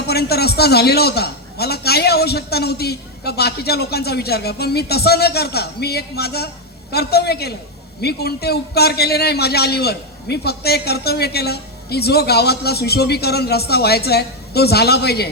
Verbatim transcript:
पर्यंत रस्ता झालेला होता, मला काही आवश्यकता नव्हती का बाकीच्या लोकांचा विचार करा, पण मी तसं न करता मी एक माझं कर्तव्य केलं. मी कोणते उपकार केले नाही माझ्या आलीवर, मी फक्त एक कर्तव्य केलं की जो गावातला सुशोभीकरण रस्ता व्हायचा आहे तो झाला पाहिजे.